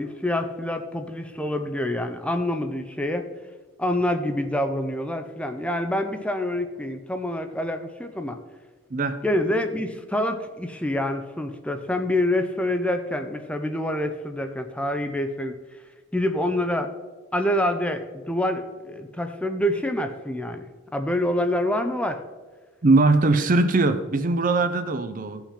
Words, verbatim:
Siyasiler popülist olabiliyor yani. Anlamadığı şeye anlar gibi davranıyorlar filan. Yani ben bir tane örnek vereyim. Tam olarak alakası yok ama de. Gene de bir sanat işi yani sonuçta. Sen bir restore ederken, mesela bir duvar restore ederken, tarihi bir eserin gidip onlara alelade duvar taşları döşeyemezsin yani. Ha, böyle olaylar var mı? Var. Var tabii, sırıtıyor. Bizim buralarda da oldu o.